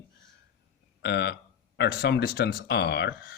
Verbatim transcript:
uh, at some distance r,